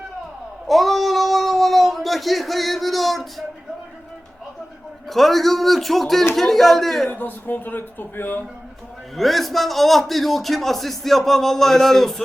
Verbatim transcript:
Anam anam anam anam. Dakika yirmi dört. Karagümrük çok tehlikeli geldi. Nasıl kontrol etti topu ya? Resmen Allah dedi o kim asisti yapan, vallahi helal olsun.